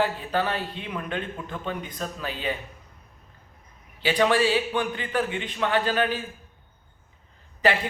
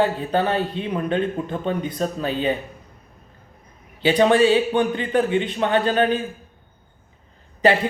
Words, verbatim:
घेताना ही मंडळी कुठं पण दिसत नाही आहे. याच्यामध्ये एक मंत्री तर गिरीश महाजनांनी त्या ठिकाणी